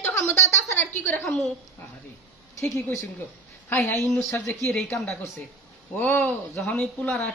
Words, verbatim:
তো খামু তা তাছাড়া কি করে খামু আরে ঠিকই কইছুন গো হাই হাই ইন্নু স্যার যে কি রে কামটা করছে ও যখন এই পুলারা